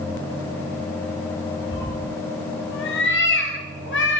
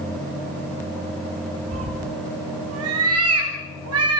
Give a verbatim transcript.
(no speech)